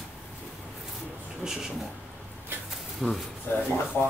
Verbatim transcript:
这个是什么？嗯，呃，一个花。